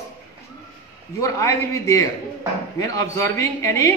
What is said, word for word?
your eye will be there when observing any